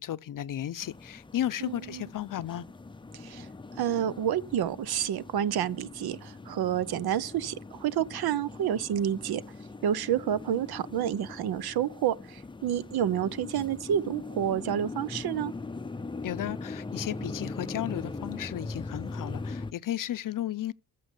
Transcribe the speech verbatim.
作品的联系。你有试过这些方法吗？呃，我有写观展笔记和简单速写，回头看会有新理解。有时和朋友讨论也很有收获。你有没有推荐的记录或交流方式呢？有的，你写笔记和交流的方式已经很好了，也可以试试录音